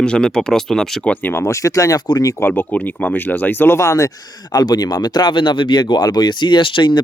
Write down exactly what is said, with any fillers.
że my po prostu na przykład nie mamy oświetlenia w kurniku, albo kurnik mamy źle zaizolowany, albo nie mamy trawy na wybiegu, albo jest jeszcze inny